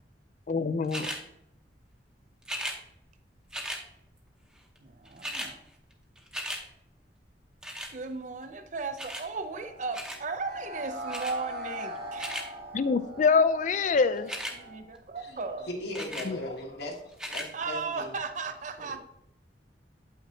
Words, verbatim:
Mhm. Good morning, Pastor. Oh, we up early this morning. It sure is. He is up early. That's that's that's Oh. good.